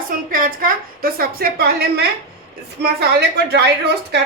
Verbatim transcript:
लहसुन प्याज का। तो सबसे पहले मैं इस मसाले को ड्राई रोस्ट कर